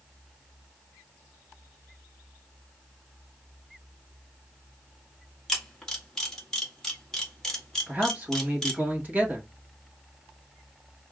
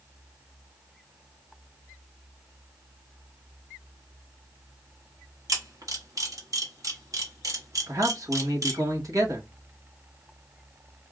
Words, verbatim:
Perhaps we may be going together.